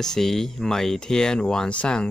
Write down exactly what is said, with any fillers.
习每天晚上